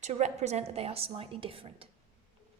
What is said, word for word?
to represent that they are slightly different.